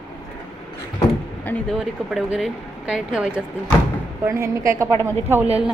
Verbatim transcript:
आणि इथे वरी कपडे वगैरे काय ठेवायचे असतील, पण ह्यांनी काय कपाटामध्ये ठेवलेलं नाही.